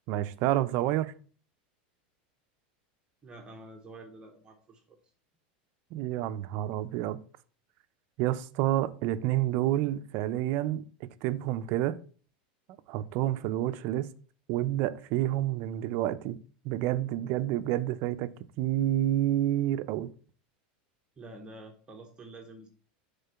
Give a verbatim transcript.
مش تعرف زواير؟ لا آه زواير ده لا معرفوش خالص. يا نهار ابيض. يا اسطى الاتنين دول فعليا اكتبهم كده، حطهم في الواتش ليست وابدأ فيهم من دلوقتي. بجد بجد بجد فايتك كتير أوي. لا ده خلاص دول لازم.